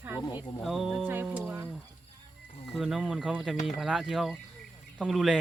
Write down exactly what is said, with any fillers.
ผัวหมอผัวหมอใช่ผัวคือน้องมนต์เขาจะมีภาระที่เขาต้องดูแล